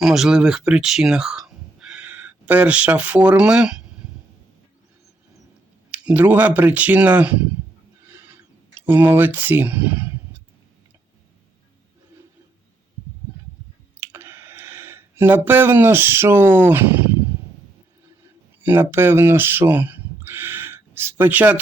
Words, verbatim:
можливих причинах. Перша – форми. Друга причина в молоці. Напевно, що, напевно, що спочатку